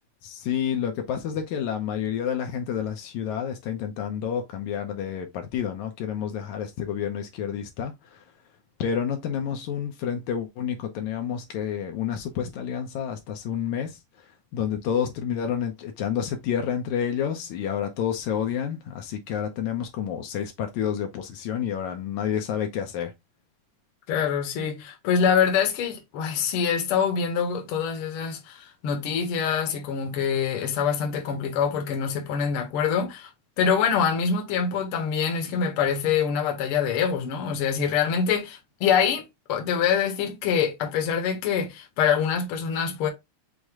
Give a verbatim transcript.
Sí, lo que pasa es de que la mayoría de la gente de la ciudad está intentando cambiar de partido, ¿no? Queremos dejar este gobierno izquierdista, pero no tenemos un frente único. Teníamos que una supuesta alianza hasta hace un mes, donde todos terminaron e- echándose tierra entre ellos y ahora todos se odian. Así que ahora tenemos como seis partidos de oposición y ahora nadie sabe qué hacer. Claro, sí. Pues la verdad es que ay, sí, he estado viendo todas esas noticias y como que está bastante complicado porque no se ponen de acuerdo. Pero bueno, al mismo tiempo también es que me parece una batalla de egos, ¿no? O sea, si realmente... Y ahí te voy a decir que a pesar de que para algunas personas puede